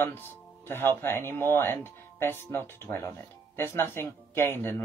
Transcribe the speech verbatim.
want to help her anymore, and best not to dwell on it. There's nothing gained in